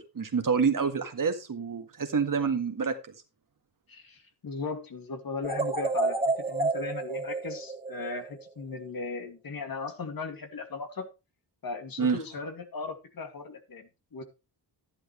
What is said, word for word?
مش مطولين قوي في الاحداث، وبتحس ان انت دايما مركز. بالظبط بالظبط هو ده اللي بحبه كده فعلا، حته ان انت دايما ايه مركز، آه، حته ان ال- الدنيا، انا اصلا من النوع اللي بيحب الافلام اكتر، فالمسلسلات امم القصيره دي اقرب فكره لحوار الافلام.